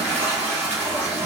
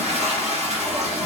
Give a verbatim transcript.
(no speech)